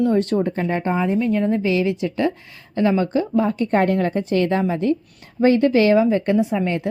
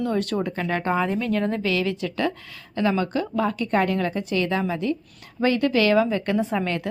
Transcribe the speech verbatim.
ഒന്നും ഒഴിച്ചു കൊടുക്കണ്ട കേട്ടോ. ആദ്യമേ ഇങ്ങനെ ഒന്ന് വേവിച്ചിട്ട് നമുക്ക് ബാക്കി കാര്യങ്ങളൊക്കെ ചെയ്താൽ മതി. അപ്പോൾ ഇത് വേവാൻ വെക്കുന്ന സമയത്ത്